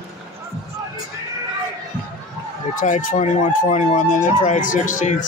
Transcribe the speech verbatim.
They tied twenty-one twenty-one, then they tried sixteen